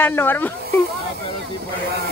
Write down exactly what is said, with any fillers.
Norma.